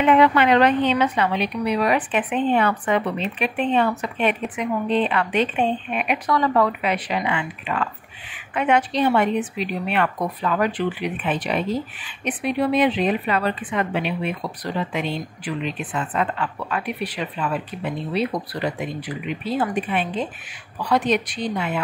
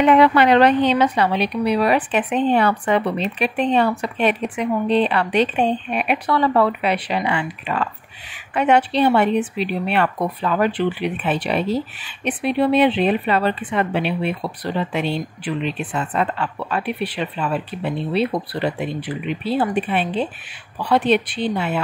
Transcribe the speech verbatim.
बिस्मिल्लाहिर्रहमानिर्रहीम। अस्सलाम वालेकुम व्यूअर्स, कैसे हैं आप सब। उम्मीद करते हैं आप सब खैरियत से होंगे। आप देख रहे हैं it's all about fashion and craft. Guys, आज की हमारी इस वीडियो में आपको फ्लावर ज्वेलरी दिखाई जाएगी। इस वीडियो में रियल फ्लावर के साथ बने हुए खूबसूरत तरीन ज्वेलरी के साथ साथ आपको आर्टिफिशियल फ्लावर की बनी हुई खूबसूरत तरीन ज्वेलरी भी हम दिखाएंगे। बहुत ही अच्छी नायाब